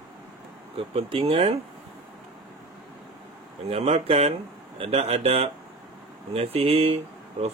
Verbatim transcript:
kepentingan, mengamalkan adab-adab, mengasihi